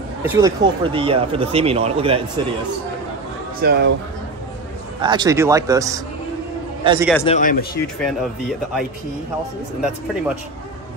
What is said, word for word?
It's really cool for the uh, for the theming on it. Look at that, Insidious. So I actually do like this. As you guys know, I am a huge fan of the the I P houses, and that's pretty much